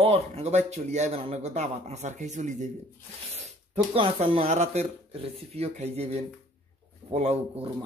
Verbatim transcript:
ওর আগে চলি যাবেন আমাকে দাবাত আচার খাই চলি যাবেন থুক আচার না রাতের রেসিপিও খাই যাবেন পোলাও কোরমা